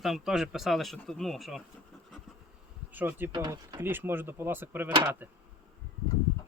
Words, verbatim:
Там теж писали, що, ну, що, що типу, кліщ може до полосок привикати.